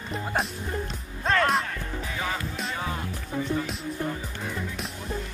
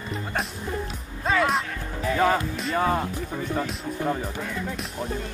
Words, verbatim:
Ja, ja nisam ništa ispravljao.